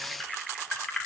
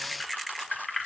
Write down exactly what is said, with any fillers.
(no speech)